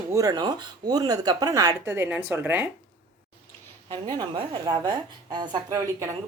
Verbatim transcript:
ஊறணும். ஊறினதுக்கப்புறம் நான் அடுத்தது என்னன்னு சொல்கிறேன். பாருங்க, நம்ம ரவை, சக்கரவள்ளி கிழங்கு